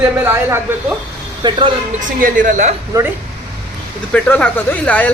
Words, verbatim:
M L oil ಹಾಕಬೇಕು. Petrol mixing ಏನಿರಲ್ಲ ನೋಡಿ, ಇದು ಪೆಟ್ರೋಲ್ ಹಾಕೋದು, ಇಲ್ಲಿ ಆಯಿಲ್